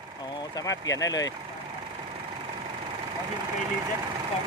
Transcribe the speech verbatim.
อ๋อสามารถเปลี่ยนได้เลยบางทีมีรีเซ็ต